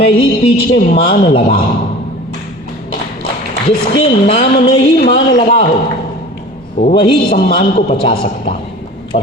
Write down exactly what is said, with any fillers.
ही पीछे मान लगा, जिसके नाम में ही मान लगा हो वही सम्मान को पचा सकता है।